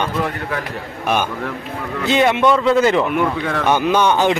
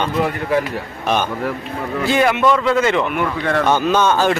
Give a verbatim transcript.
G അമ്പത് റുപ്യൊക്കെ തരുമോ? എന്നാ എടുത്തു.